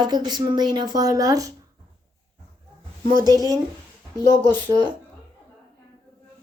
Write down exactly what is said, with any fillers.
Arka kısmında yine farlar. Modelin logosu.